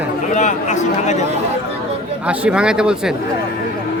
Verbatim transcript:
আশি ভাঙাইতে বলছেন।